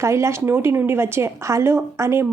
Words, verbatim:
కైలాష్ నోటి నుండి వచ్చే హలో అనే